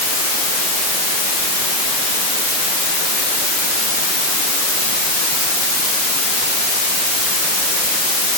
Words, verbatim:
(no speech)